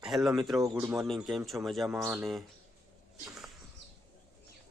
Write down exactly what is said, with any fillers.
Hello મિત્રો, good morning. કેમ છો? મજામાં? અને